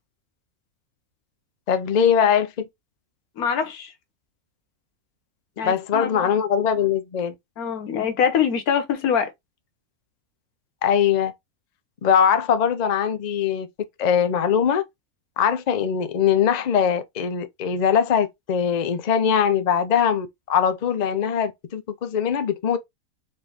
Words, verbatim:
طب ليه بقى إيه الفكرة؟ ما اعرفش يعني. بس برضه معلومة غريبة بالنسبة لي. اه يعني التلاتة مش بيشتغلوا في نفس الوقت. أيوة. بقى عارفة برضه أنا عندي فك... آه معلومة. عارفة إن إن النحلة ال- إذا لسعت آه، إنسان يعني بعدها على طول لأنها بتفقد جزء منها بتموت.